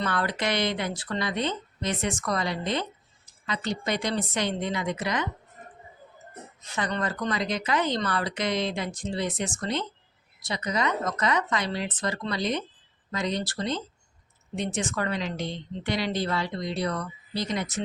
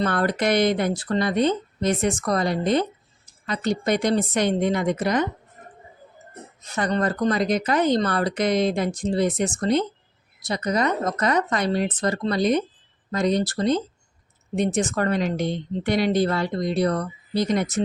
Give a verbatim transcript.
మామిడికాయ దంచుకున్నది వేసేసుకోవాలండి. ఆ క్లిప్ అయితే మిస్ అయింది నా దగ్గర. సగం వరకు మరిగాక ఈ మామిడికాయ దంచింది వేసేసుకుని చక్కగా ఒక ఫైవ్ మినిట్స్ వరకు మళ్ళీ మరిగించుకుని దించేసుకోవడమేనండి. ఇంతేనండి ఇవాళ వీడియో. మీకు నచ్చింది